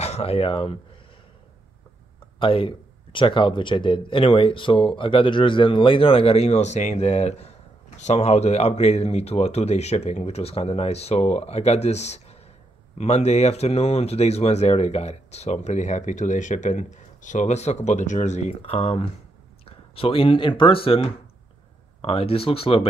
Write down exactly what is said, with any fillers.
I um I check out, which I did. Anyway, so I got the jersey. Then later on I got an email saying that somehow they upgraded me to a two-day shipping, which was kind of nice. So I got this Monday afternoon. Today's Wednesday. I already got it, so I'm pretty happy. Two-day shipping. So let's talk about the jersey. Um, so in in person, uh, this looks a little